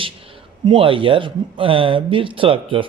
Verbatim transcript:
muayyer bir traktör.